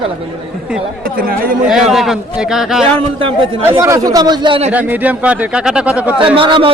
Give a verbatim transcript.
Medium কাটের কাকাটা কত করছে?